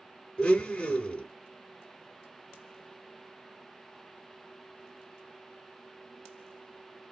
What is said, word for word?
(no speech)